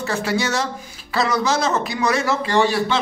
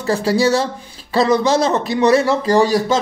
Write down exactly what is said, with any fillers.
Castañeda, Carlos Bala, Joaquín Moreno, que hoy es parte